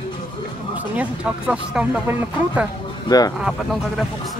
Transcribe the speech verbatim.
Потому что мне сначала казалось, что там довольно круто, да. А потом, когда фокус